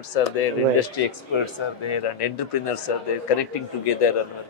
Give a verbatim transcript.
are there, right. Industry experts are there, and entrepreneurs are there, connecting together.